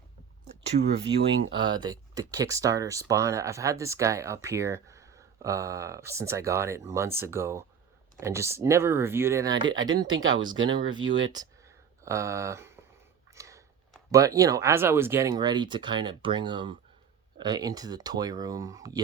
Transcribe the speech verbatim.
to reviewing uh, the, the Kickstarter Spawn. I've had this guy up here uh, since I got it months ago, and just never reviewed it, and I, did, I didn't think I was going to review it. Uh, but, you know, as I was getting ready to kind of bring him uh, into the toy room,